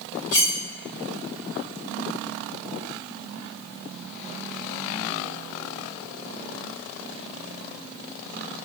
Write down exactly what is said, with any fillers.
(no speech)